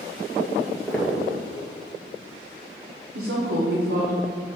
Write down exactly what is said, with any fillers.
Is ook al